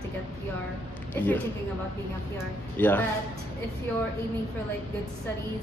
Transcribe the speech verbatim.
to get P R if yeah. you're thinking about being a P R. Yeah. But if you're aiming for like good studies